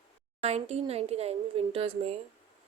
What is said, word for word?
nineteen ninety nine में winters में